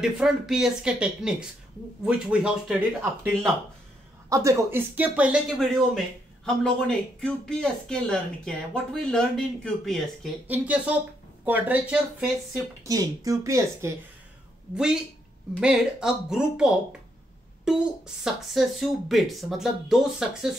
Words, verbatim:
different P S K techniques which we have studied up till now. अब देखो इसके पहले के वीडियो में हम लोगों ने Q P S K learn किया है. What we learned in Q P S K in case of quadrature phase shift keying Q P S K, we made a group of two successive bits. मतलब दो successive